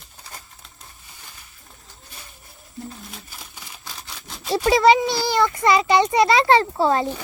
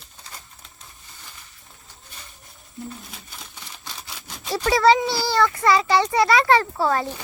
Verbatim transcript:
ఇప్పుడు ఇవన్నీ ఒకసారి కలిసేలా కలుపుకోవాలి.